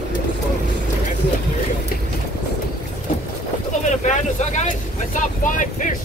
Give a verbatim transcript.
A little bit of madness, huh, guys? I saw five fish.